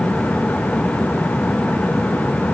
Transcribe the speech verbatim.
(no speech)